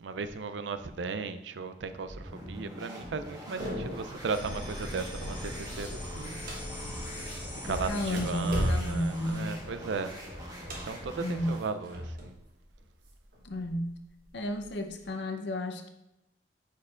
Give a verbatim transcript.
uma vez se envolveu num acidente ou tem claustrofobia, pra mim faz muito mais sentido você tratar uma coisa dessa com uma T C C. Ficar lá no divã, né? É, pois é. Então toda tem seu valor, assim. É, eu não sei, a psicanálise eu acho que